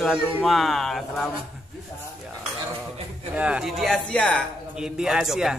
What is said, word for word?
Tuan rumah, selamat. Ya Allah. Ya. Idi Asia. Idi Asia.